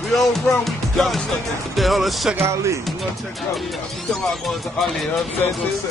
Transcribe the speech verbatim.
We don't run, we gun, nigga. Then hold on, let's check Ali. You wanna check Ali out? You talking about going to Ali, you know what I'm saying?